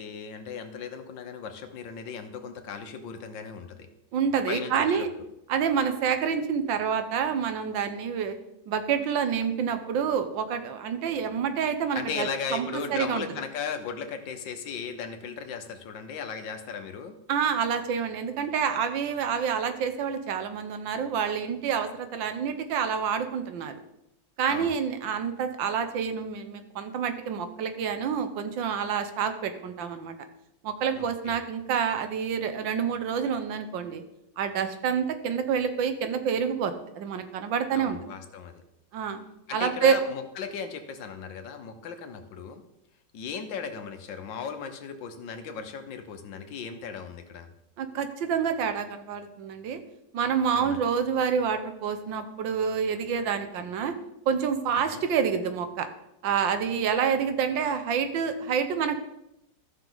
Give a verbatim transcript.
అంటే ఎంత లేదనుకున్నా గాని వర్షపు నీరనేది ఎంతో కొంత కాలుష్యపూరితంగానే ఉంటది. ఉంటది. కానీ పైనుంచొచ్చేటప్పుడు. అదే మనం సేకరించిన తర్వాత మనం దాన్ని వె బకెట్‌లో నింపినప్పుడు ఒకటి అంటే ఎమ్మటే అయితే మనకు అంటే టెస్ట్ ఇలాగా ఇప్పుడు కంపల్సరీగా డ్రమ్ములకి ఉంటది. గనక గుడ్లు కట్టేసేసి దాన్ని ఫిల్టర్ చేస్తారు చూడండి. అలాగ చేస్తారా మీరు? ఆ! అలా చేయమండి. ఎందుకంటే అవి అవి అలా చేసేవాళ్ళు చాలామందున్నారు. వాళ్ళ ఇంటి అవసరతలన్నిటికి అలా వాడుకుంటున్నారు. కానీ అవును. న్ అంత అలా చేయను. మేము మేము కొంత మట్టికి మొక్కలకి అను కొంచెం అలా స్టాక్ పెట్టుకుంటామనమాట. మొక్కలకి ఓకే. పోసినాక ఇంకా అది రె రెండు, మూడు రోజులు ఉందనుకోండి, ఆ డస్ట్ అంతా కిందకి వెళ్ళిపోయి కింద పేరుకుపోద్ది. అది మనకు కనబడతానే అవును. ఉంటది. వాస్తవం అది. ఆ! అంటే అలా ఇక్కడ పే మొక్కలకి అని చెప్పేసనన్నారు గదా! మొక్కలకన్నప్పుడు ఏం తేడా గమనిచ్చారు? మామూలు మంచినీరు పోసిన దానికి, వర్షపు నీరు పోసిన దానికి ఏం తేడా ఉందిక్కడ? ఆ! ఖచ్చితంగా తేడా కనపడుతుందండి. మనం మామూలు హ్మ్. రోజువారీ వాటర్ పోసినప్పుడు ఎదిగేదానికన్నా కొంచెం ఫాస్ట్‌గా ఎదిగిద్ది మొక్క. ఆహ్, అది ఎలా ఎదిగిద్దంటే హైట్, హైట్ మనకు